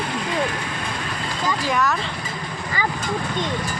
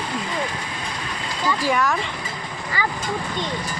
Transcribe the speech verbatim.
Putiar. A putir.